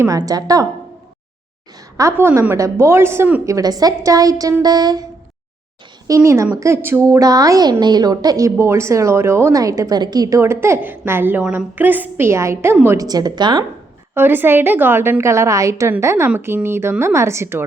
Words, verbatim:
മാറ്റാം കേട്ടോ. അപ്പോൾ നമ്മുടെ ബോൾസും ഇവിടെ സെറ്റായിട്ടുണ്ട്. ഇനി നമുക്ക് ചൂടായ എണ്ണയിലോട്ട് ഈ ബോൾസുകൾ ഓരോന്നായിട്ട് പെറുക്കിയിട്ട് കൊടുത്ത് നല്ലോണം ക്രിസ്പി ആയിട്ട് മൊരിച്ചെടുക്കാം. ഒരു സൈഡ് ഗോൾഡൻ കളർ ആയിട്ടുണ്ട്. നമുക്കിനി ഇതൊന്ന് മറിച്ചിട്ട് കൊടുക്കാം.